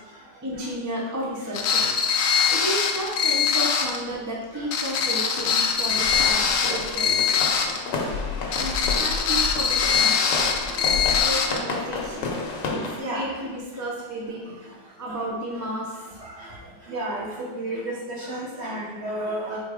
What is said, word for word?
engineer, or researcher. It is that sense of wonder that keeps us reaching for the stars regularly. And thank you for this conversation. It's Yeah, great to discuss with you about the Mars. yeah, it's a great discussions and uh,